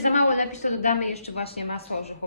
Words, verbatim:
Za mało lepić, to dodamy jeszcze właśnie masło orzechowe.